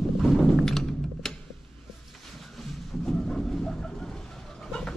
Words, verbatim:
(no speech)